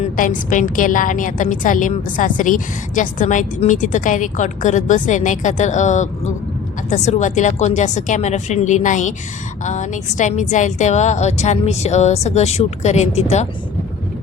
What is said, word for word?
Time spend केला आणि आता मी चालले सासरी. जास्त माहिती मी तिथं काही रेकॉर्ड करत बसले नाही का, तर आता सुरुवातीला कोण जास्त कॅमेरा फ्रेंडली नाही. नेक्स्ट टाईम मी जाईल तेव्हा छान मी सगळं शूट करेन तिथं.